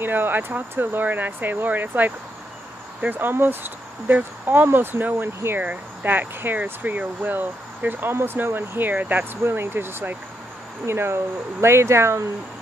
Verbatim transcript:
You know, I talk to the Lord and I say, Lord, it's like there's almost there's almost no one here that cares for your will. There's almost no one here that's willing to just like, you know, lay down